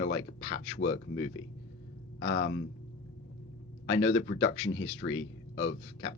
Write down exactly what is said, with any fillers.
like patchwork movie. Um, I know the production history of Captain